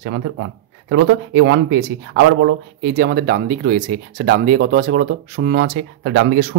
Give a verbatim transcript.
যে আমাদের ওয়ান। তাহলে বলতো এই ওয়ান পেয়েছি। আবার বলো এই যে আমাদের ডান দিক রয়েছে, সে ডান দিকে কত আছে বলো তো? শূন্য আছে। তাহলে ডান দিকে